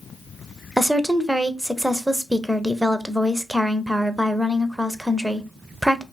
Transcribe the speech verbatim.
A certain very successful speaker developed voice carrying power by running across country, pract-